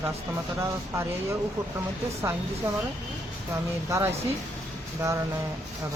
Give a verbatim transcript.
রাস্তামাতাটা সারিয়ে উপরটার মধ্যে সাইন দিছে আমার, আমি দাঁড়াইছি, দাঁড়ানো